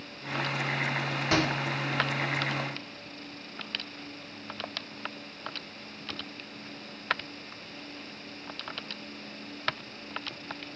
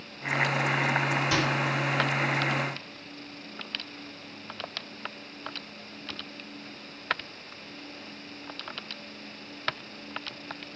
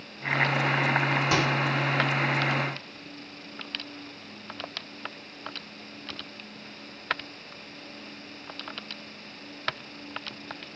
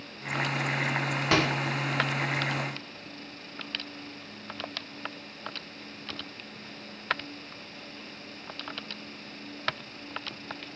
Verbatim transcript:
(no speech)